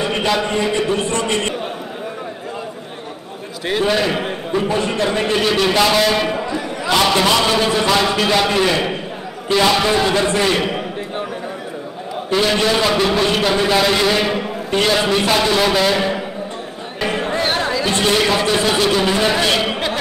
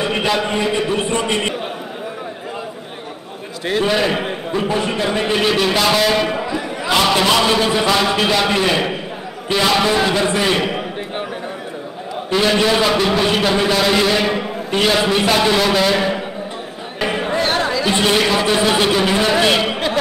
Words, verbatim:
की जाती है कि दूसरों के लिए जो है गुलपोशी करने के लिए बेताब है। आप तमाम लोगों से ख्वाहिश की जाती है कि आप लोग इधर से टीएनजीओ का गुलपोशी करने जा रही है। टीएस मीसा के लोग हैं, पिछले एक हफ्ते से जो मेहनत की